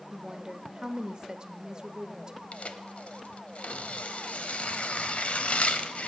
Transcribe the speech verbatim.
He wondered how many such miserable winters